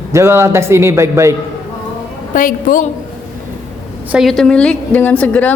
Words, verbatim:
Jagalah teks ini baik-baik. Baik, Bung. Sayuti Milik dengan segera